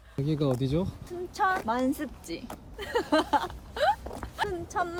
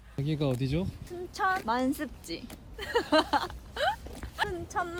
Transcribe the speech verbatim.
여기가 어디죠? 순천 만습지. 순천